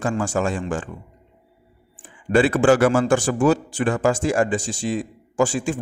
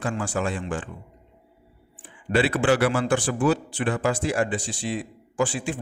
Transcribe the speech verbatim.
bukan masalah yang baru. Dari keberagaman tersebut sudah pasti ada sisi positif